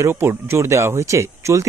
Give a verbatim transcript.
এর উপর জোর দেওয়া হয়েছে। চলতি